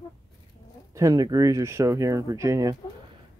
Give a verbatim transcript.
ten degrees or so here in Virginia.